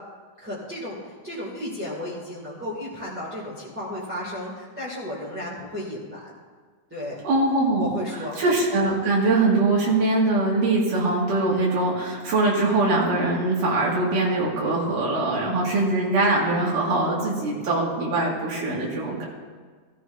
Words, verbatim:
可这种这种预见我已经能够预判到这种情况会发生，但是我仍然不会隐瞒，对，我哦，会说。确实感觉很多身边的例子好像都有那种说了之后两个人反而就变得有隔阂了，然后甚至人家两个人和好了，自己到里外不是人的这种感